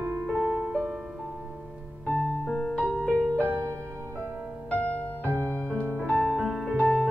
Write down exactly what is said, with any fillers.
(no speech)